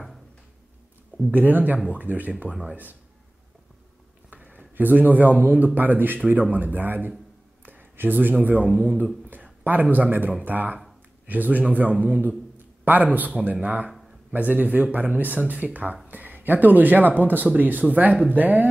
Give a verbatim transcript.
O grande amor que Deus tem por nós. Jesus não veio ao mundo para destruir a humanidade. Jesus não veio ao mundo para nos amedrontar. Jesus não veio ao mundo para nos condenar, mas ele veio para nos santificar. E a teologia ela aponta sobre isso. O verbo deve